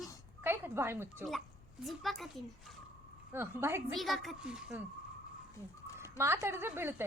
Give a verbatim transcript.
Kayak kat bahay mo, Cho? Wala. Zipa katin. Bahay zipa katin. ಮಾತಾಡಿದ್ರೆ ಬೀಳುತ್ತೆ